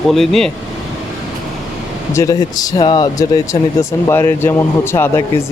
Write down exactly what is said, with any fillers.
পলি নিয়ে যেটা ইচ্ছা যেটা ইচ্ছা নিতেছেন। বাইরের যেমন হচ্ছে আধা কেজি